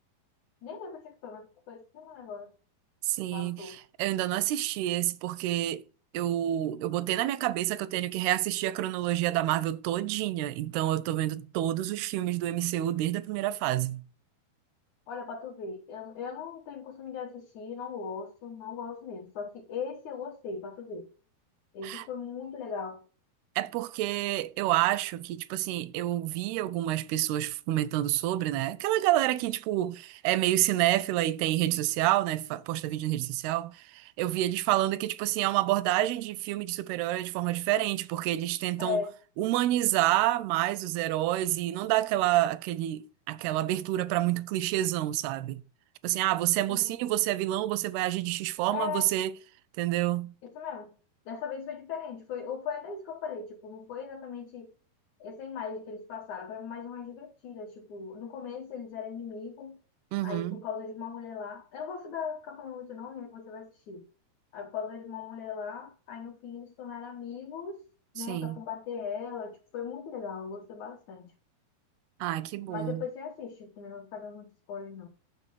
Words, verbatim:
Nem lembro essa história. Foi semana agora. Sim, Passou. eu ainda não assisti esse porque eu, eu botei na minha cabeça que eu tenho que reassistir a cronologia da Marvel todinha. Então eu tô vendo todos os filmes do M C U desde a primeira fase. Olha, pra tu ver, eu, eu não tenho costume de assistir, não gosto, não gosto mesmo. Só que esse eu gostei, pra tu ver. Esse foi muito legal. É porque eu acho que, tipo assim, eu vi algumas pessoas comentando sobre, né? Aquela galera que, tipo, é meio cinéfila e tem rede social, né? fa- Posta vídeo na rede social. Eu vi eles falando que, tipo assim, é uma abordagem de filme de super-herói de forma diferente, porque eles tentam É, humanizar mais os heróis e não dar aquela, aquele, aquela abertura pra muito clichêzão, sabe? Tipo assim, ah, você é mocinho, sim. você é vilão, você vai agir de X forma, É, você. Entendeu? isso mesmo. Dessa vez foi diferente. Foi, ou foi até isso que eu falei, tipo, não foi exatamente essa imagem que eles passaram, foi uma imagem mais divertida. Tipo, no começo eles eram inimigos, aí por Uhum. causa de uma mulher lá. Eu não vou ficar ficar falando muito não, né? Que você vai assistir. Aí por causa de uma mulher lá, aí no fim eles se tornaram amigos, né? Pra Sim. combater ela. Tipo, foi muito legal, eu gostei bastante. Ah, que Mas bom. depois você assiste, que não vai ficar dando muito spoiler, não.